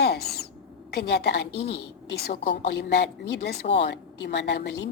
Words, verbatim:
S. Kenyataan ini disokong oleh Matt Midlesworth di mana melindungi